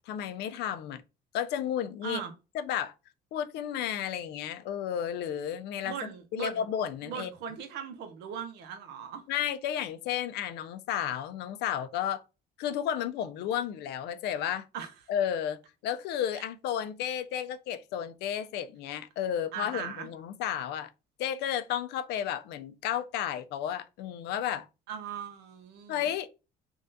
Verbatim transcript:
ทำไมไม่ทำอ่ะก็จะหงุดหงิดอ่าจะแบบพูดขึ้นมาอะไรอย่างเงี้ยเออหรือในลักษบ่นณะที่เรีบ่นยกว่าบ่นนั่นเอง บ่นคนที่ทำผมร่วงอย่างเงี้ยเหรอไม่ก็อย่างเช่นอ่าน้องสาวน้องสาวก็คือทุกคนมันผมร่วงอยู่แล้วเข้าใจว่าอ่ะเออแล้วคืออ่ะโซนเจ้เจ้ก็เก็บโซนเจ้เสร็จเนี้ยเออพอถึงอ่าฮะของน้องสาวอ่ะเจ้ก็จะต้องเข้าไปแบบเหมือนก้าวก่ายเขาอะอืมว่าแบบอ๋อเฮ้ย